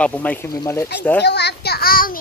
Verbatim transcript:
Troublemaking with my lips there.